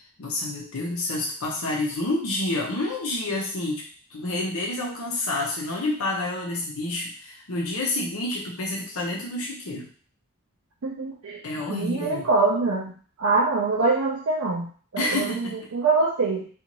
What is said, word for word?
Nossa, meu Deus do céu, se tu passares um dia, um dia assim, tipo, tu renderes ao cansaço e não limpar a gaiola desse bicho, no dia seguinte tu pensa que tu tá dentro do chiqueiro. É horrível. Misericórdia. Ah, não, não gosto de hamster, não. Eu, eu nunca gostei.